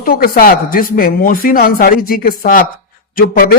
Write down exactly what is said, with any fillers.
दोस्तों के साथ, जिसमें मोहसिन अंसारी जी के साथ जो प्रदेश